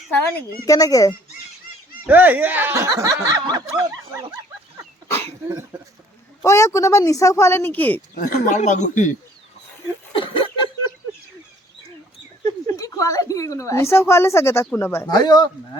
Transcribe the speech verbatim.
চাবা নেকি কেনেকে ঐ কোনোবা নিচা খোৱালে নেকি মাল মাগুৰি নিচা খোৱালে চাগে তাক কোনোবাই